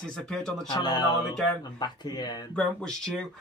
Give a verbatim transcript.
He's appeared on the channel Hello, now and again. I'm back again. Brent was due.